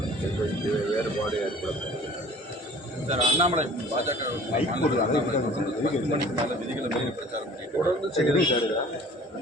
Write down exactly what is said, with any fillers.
வேறுபாடு ஏற்படுத்தும். சார் அண்ணாமலை பாஜக விதிகளை மீறி பிரச்சாரம் தொடர்ந்து செய்யுது சார்.